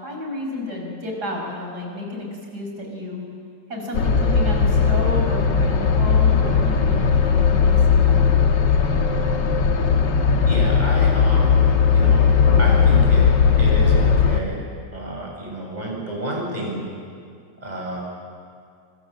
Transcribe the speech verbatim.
Find a reason to dip out, you know, like make an excuse that you have something cooking on the stove or if you're in the home or you know, you have to go and make some kind of Yeah, I um, you know, I think it it is okay. Uh, you know, one the one thing uh